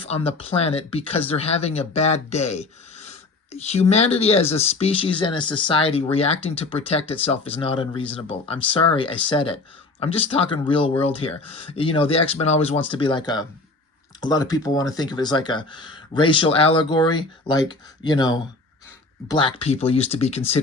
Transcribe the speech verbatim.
on the planet because they're having a bad day. Humanity as a species and a society reacting to protect itself is not unreasonable. I'm sorry, I said it. I'm just talking real world here. You know, the X-Men always wants to be like a, a lot of people want to think of it as like a racial allegory, like, you know, black people used to be considered